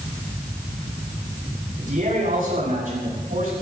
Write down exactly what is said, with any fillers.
Dieri also imagined that force